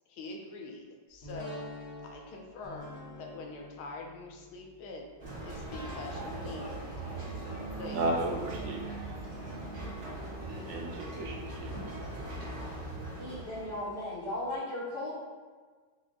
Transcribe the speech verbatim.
He agreed. So, I confirm that when you're tired and you sleep in, it's because you need it. Please. Not oversleep. Insufficiency. Eat them, y'all men. Y'all like your cold